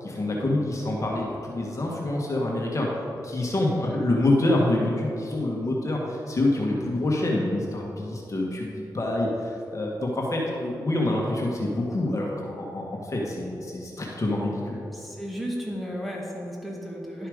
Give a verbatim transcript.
qui font de la comédie, sans parler de tous les influenceurs américains qui sont le moteur de YouTube, qui sont le moteur, c'est eux qui ont les plus grosses chaînes, MrBeast, PewDiePie. Heu, donc en fait, oui, on a l'impression que c'est beaucoup, alors qu'en en en fait, c'est c'est strictement ridicule. C'est juste une, ouais, c'est une espèce de de